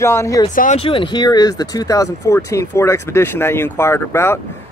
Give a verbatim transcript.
John here at Sanju, and here is the two thousand fourteen Ford Expedition that you inquired about.